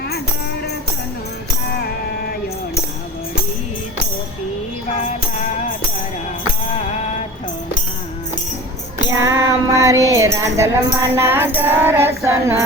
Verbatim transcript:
દર્શન થાય નવડી ચોકીવાલા તારા હાથમાં ત્યાં મારે રાંદલમાના દર્શન